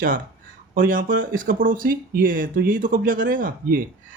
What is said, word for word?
चार, और यहाँ पर इसका पड़ोसी ये है, तो यही तो कब्जा करेगा ये।